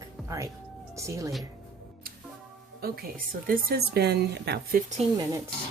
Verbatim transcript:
All right, see you later. Okay, so this has been about fifteen minutes.